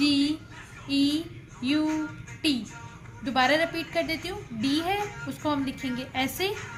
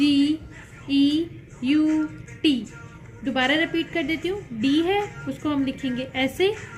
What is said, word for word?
D E U T. दोबारा repeat कर देती हूँ, डी है उसको हम लिखेंगे ऐसे